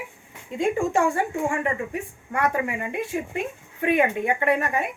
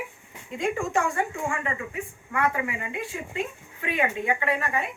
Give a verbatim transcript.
ఇది two thousand two hundred rupees మాత్రమేనండి. Shipping free అండి, ఎక్కడైనా కానీ